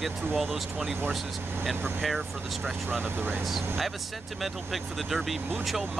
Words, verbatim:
Get through all those twenty horses and prepare for the stretch run of the race. I have a sentimental pick for the Derby, Mucho